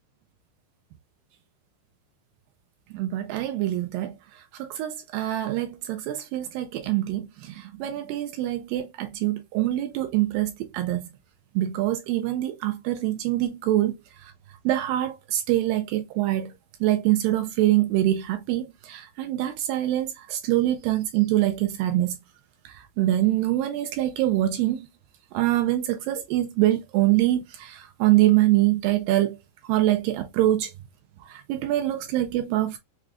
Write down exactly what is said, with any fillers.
But I believe that success uh, like success feels like a empty when it is like a achieved only to impress the others, because even the after reaching the goal the heart stay like a quiet, like instead of feeling very happy, and that silence slowly turns into like a sadness when no one is like a watching. Uh, when success is built only on the money title or like a approach, it may looks like a puff,